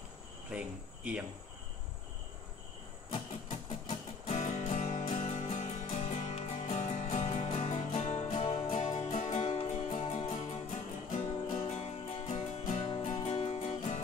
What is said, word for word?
เพลงเอียง